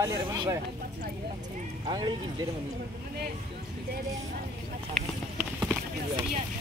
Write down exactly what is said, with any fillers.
Alir pun baik. Angli gilir mani.